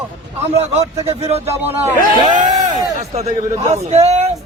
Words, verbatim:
আমরা ঘর থেকে ফেরত যাব না, রাস্তা থেকে ফেরত যাব না।